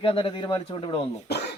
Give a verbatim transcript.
തന്നെ തീരുമാനിച്ചുകൊണ്ട് ഇവിടെ വന്നു.